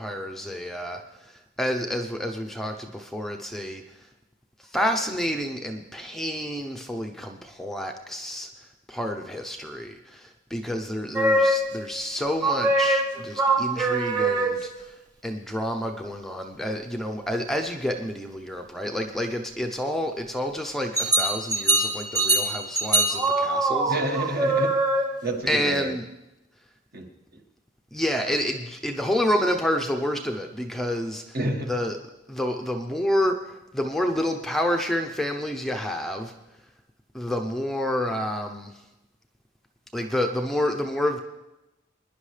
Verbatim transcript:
Empire is a, uh, as, as, as we've talked before, it's a fascinating and painfully complex part of history, because there, there's there's so much just intrigue and and drama going on. Uh, you know, as, as you get in medieval Europe, right? Like like it's it's all it's all just like a thousand years of like the Real Housewives of the castles. That's and yeah, it, it, it the Holy Roman Empire is the worst of it, because the the the more the more little power sharing families you have, the more um, like the the more the more